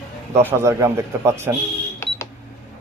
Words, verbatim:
দশ হাজার গ্রাম দেখতে পাচ্ছেন।